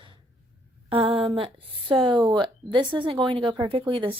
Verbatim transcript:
Um, so this isn't going to go perfectly this